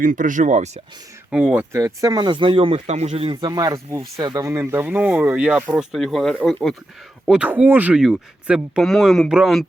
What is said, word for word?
він приживався. От. Це в мене знайомих, там уже він замерз був все давним-давно. Я просто його от, от, отхожую. Це, по-моєму, Браун